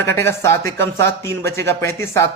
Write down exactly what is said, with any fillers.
कटेगा, सात एकम सात, तीन बचेगा पैंतीस, सात